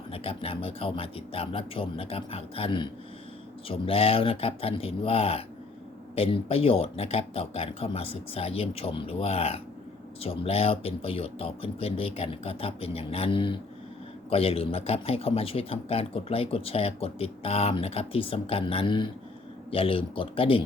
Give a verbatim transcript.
นะครับนะเมื่อเข้ามาติดตามรับชมนะครับหากท่านชมแล้วนะครับท่านเห็นว่าเป็นประโยชน์นะครับต่อการเข้ามาศึกษาเยี่ยมชมหรือว่าชมแล้วเป็นประโยชน์ต่อเพื่อนๆด้วยกันก็ถ้าเป็นอย่างนั้นก็อย่าลืมนะครับให้เข้ามาช่วยทำการกดไลค์กดแชร์กดติดตามนะครับที่สำคัญนั้นอย่าลืมกดกระดิ่ง